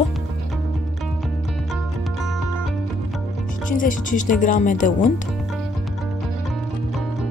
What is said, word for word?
cincizeci și cinci de grame de unt,